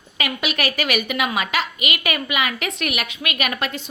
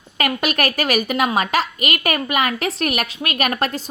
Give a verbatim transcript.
టెంపుల్కి అయితే వెళ్తున్నాం అన్నమాట. ఏ టెంపుల్ అంటే శ్రీ లక్ష్మీ గణపతి